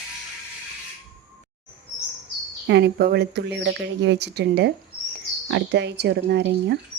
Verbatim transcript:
ഞാനിപ്പോൾ വെളുത്തുള്ളി ഇവിടെ കഴുകി വെച്ചിട്ടുണ്ട്. അടുത്തായി ചെറുനാരങ്ങ